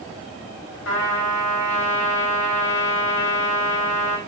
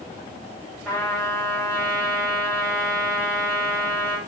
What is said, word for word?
(no speech)